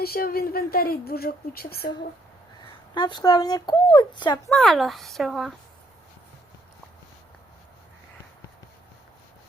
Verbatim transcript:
Ще в інвентарі дуже куча всього. Я б сказала, не куча, мало всього.